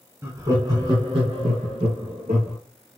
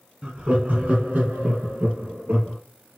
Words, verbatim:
(no speech)